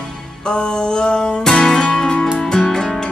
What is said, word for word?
alone.